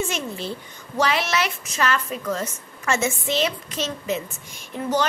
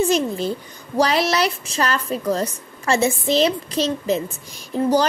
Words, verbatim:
Amazingly, wildlife traffickers are the same kingpins involved